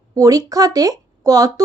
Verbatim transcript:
পরীক্ষাতে কত